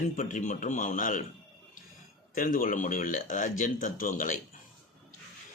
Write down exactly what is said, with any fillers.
Gen பற்றி மற்றும் அவனால் தெரிந்து கொள்ள முடியவில்லை, அதாவது ஜென் தத்துவங்களை.